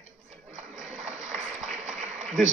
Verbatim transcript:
This